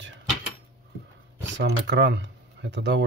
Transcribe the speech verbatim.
есть сам экран. Это довольно